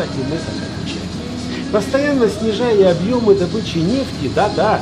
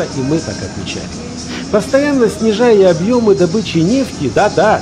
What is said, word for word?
И мы, как отвечаем. Постоянно снижая объемы добычи нефти, да-да,